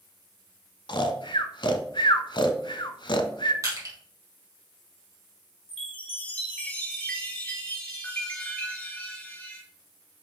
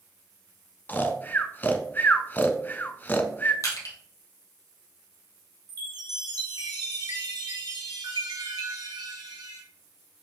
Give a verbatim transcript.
(no speech)